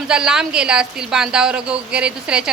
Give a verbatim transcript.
समजा लांब गेला असतील बांधावर वगैरे दुसऱ्याच्या